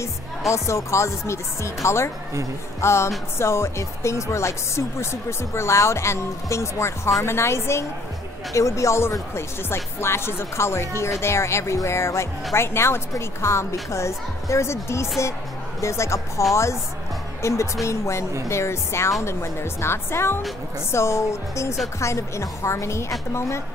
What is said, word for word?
also causes me to see color. Mm-hmm. um, so if things were like super, super, super loud and things weren't harmonizing, it would be all over the place, just like flashes of color here, there, everywhere. Like right now it's pretty calm because there's a decent, there's like a pause in between when mm. there's sound and when there's not sound. Okay. So things are kind of in harmony at the moment.